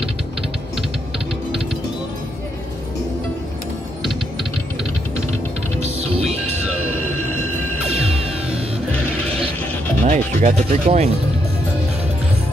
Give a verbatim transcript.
Nice, you got the free coin.